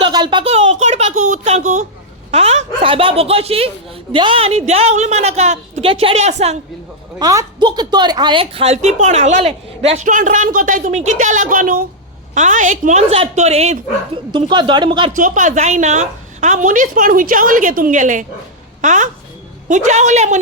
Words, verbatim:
उदक घालपाकूय ओकडपाकूय उदकांकू हा सायबा बोकोशी द्या आनी द्या उलमा नाका तुगे चेड्या सांग हा तुका तर हांवें खालतीपण आलोले रेस्टॉरंट रान कोताय तुमी कित्या लागून हा एक मन जात तर हे तुमकां धड मुखार चोवपा जायना हा मनीसपण हुंयच्या उल गे तुमगेले हा हुंयच्या उले